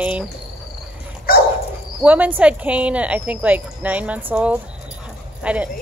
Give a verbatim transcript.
Kane. Woman said Kane, I think like nine months old. I didn't.